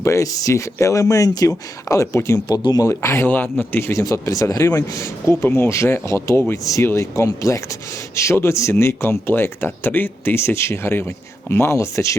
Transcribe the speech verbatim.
без цих елементів, але потім подумали, ай ладно, тих вісімсот п'ятдесят гривень, купимо вже готовий цілий комплект. Щодо ціни комплекта, три тисячі гривень. Мало це чи